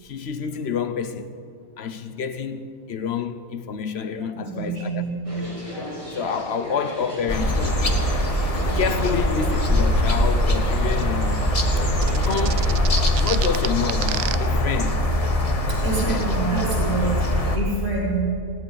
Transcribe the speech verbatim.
she, she's meeting the wrong person and she's getting a wrong information, a wrong advice at that moment. So I'll, I'll urge all parents to carefully listen to your child or children and become not just a mother, a friend. That's good. That's good. A friend.